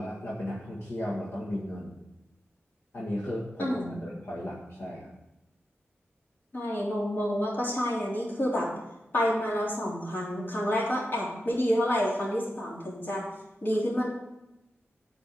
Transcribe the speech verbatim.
เราเป็นนักท่องเที่ยวเราต้องมีเงิน อันนี้คือผมว่ามันเป็นพอยต์หลักใช่ครับไม่มองมองว่าก็ใช่อันนี้คือแบบไปมาแล้วสองครั้ง ครั้งแรกก็แอบไม่ดีเท่าไหร่ครั้งที่สองถึงจะดีขึ้นมา